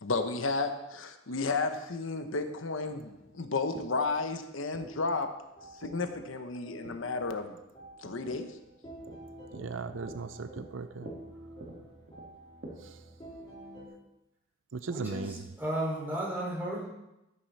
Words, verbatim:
But we have we have seen Bitcoin both rise and drop significantly in a matter of three days. Yeah, there's no circuit breaker, which is Which amazing. Is, um, not unheard.